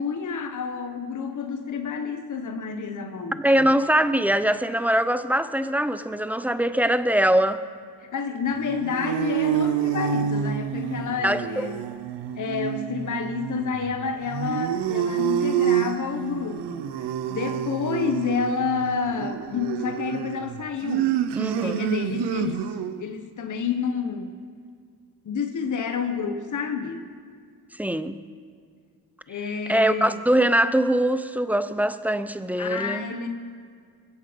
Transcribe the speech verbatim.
ao grupo dos tribalistas, a Marisa Monte. Eu não sabia, já sei namorar, eu gosto bastante da música, mas eu não sabia que era dela. Assim, na verdade, é dos tribalistas, na época que ela... ela que... É, os tribalistas, aí ela, ela, ela integrava o grupo. Depois ela... Só que aí depois ela saiu. Uhum. Quer dizer, eles, eles, eles também não... desfizeram o grupo, sabe? Sim. É... é, eu gosto do Renato Russo, gosto bastante dele. Ah, ele